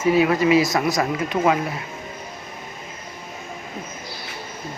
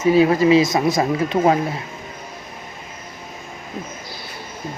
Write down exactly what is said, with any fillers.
ที่นี่เขาจะมีสังสรรค์กันทุกวันเลย